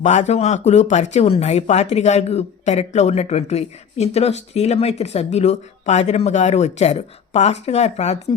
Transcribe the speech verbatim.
బాదం ఆకులు పరిచి ఉన్నాయి పాతిరి గారి పెరట్లో ఉన్నటువంటివి. ఇంతలో స్త్రీల మైత్రి సభ్యులు పాదిరమ్మ గారు వచ్చారు. పాస్టర్ గారు ప్రార్థన